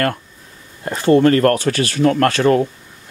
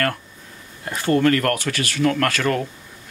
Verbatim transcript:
now at four millivolts, which is not much at all.